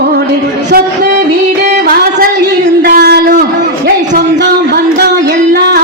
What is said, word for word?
சொத்து வீடு வாசல் இருந்தாலும் சொந்தம் பந்தம் எல்லாம்